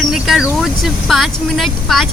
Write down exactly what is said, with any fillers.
करने का रोज पाँच मिनट पाँच